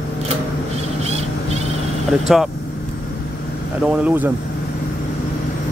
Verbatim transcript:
at the top. I don't want to lose them.